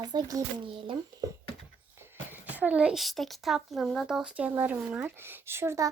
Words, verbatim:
fazla girmeyelim. Şöyle işte kitaplığımda dosyalarım var. Şurada